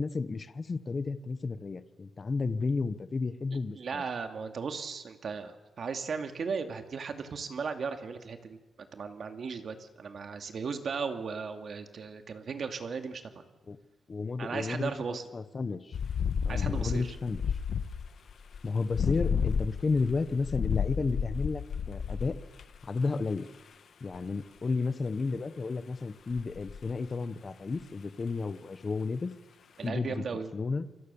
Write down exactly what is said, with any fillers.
تناسب، مش حاسس الطريقه دي هتناسب الريال. انت عندك فيني ومبابي بيحبوا ميسي. لا، ما هو انت بص، انت عايز تعمل كده يبقى هتجيب حد في نص الملعب يعرف يعمل لك الحته دي. ما انت ما ما عنديش دلوقتي، انا مع سيبايوس بقى وكامافينجا والشغلانه دي مش نافعه. و- ومود- انا عايز حد يعرف ومودريتش ما يباصي، فنش. عايز حد مودريتش بصير. فنش. ما هو بصير. انت مشكلة ان دلوقتي مثلا اللعيبه اللي تعمل لك اداء عددها قليل. يعني قول لي مثلا مين دلوقتي، اقول لك مثلا في الثنائي طبعا بتاع باريس، فيتينيا وجواو نيفيز. في العيال دي بوجبا جامده في قوي. برشلونه.